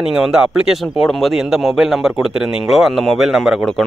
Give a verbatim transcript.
நீங்கள் வந்து அப்ளிகேஷன் போடும்போது எந்த மொபைல் நம்பர் கொடுத்துருந்தீங்களோ அந்த மொபைல் நம்பரை கொடுக்கணும்.